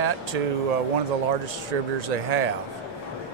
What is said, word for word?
to uh, one of the largest distributors they have.